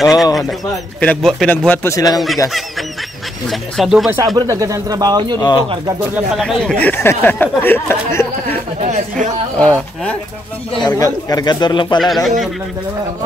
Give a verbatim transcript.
Oo, oh, pinagbu pinagbuhat po sila ng bigas. Sa, sa Dubai, sa abroad, agad ang trabaho nyo dito. Oh. Kargador lang pala kayo. Oh. Karga kargador lang pala. No? Kargador lang dalawa.